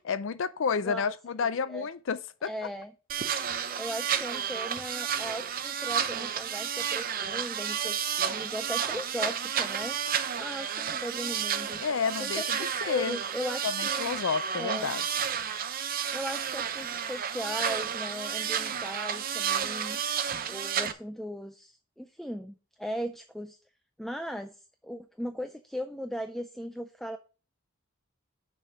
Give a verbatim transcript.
É muita coisa, né, acho que Nossa, mudaria verdade. muitas. É. Eu acho que é um tema ótimo pra ter uma conversa profunda, reflexiva, até filosófica, né. Ah, o que tá fazendo no mundo? É, não Porque deixa de ser eu acho totalmente que filosófico, é é. verdade. Eu acho que assuntos sociais, né, ambientais também, os assuntos, enfim, éticos, mas o uma coisa que eu mudaria, assim, que eu falo